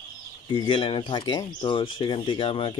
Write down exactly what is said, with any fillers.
eagle এনে থাকে, তো সেখান থেকে আমাকে